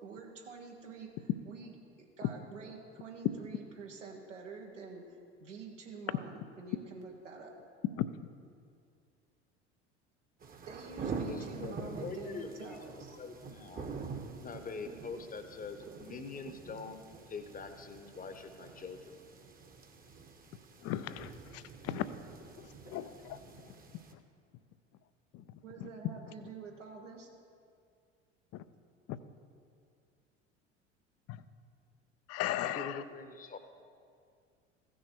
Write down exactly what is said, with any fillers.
we're twenty-three, we got rate twenty-three percent better than V two Mon, and you can look that up. They use V two Mon within themselves. Have a post that says, minions don't take vaccines, why should my children? What does that have to do with all this?